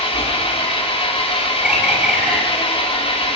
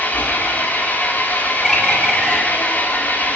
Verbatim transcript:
(no speech)